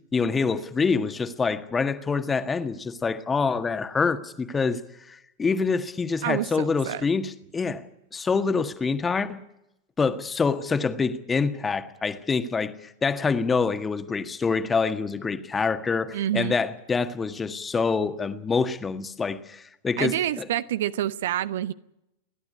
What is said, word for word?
you know, in Halo three was just like right at towards that end, it's just like, oh, that hurts because even if he just I had was so so little upset. screen, yeah, so little screen time, but so such a big impact. I think like that's how you know like it was great storytelling. He was a great character, mm-hmm. and that death was just so emotional. It's like because I didn't expect to get so sad when he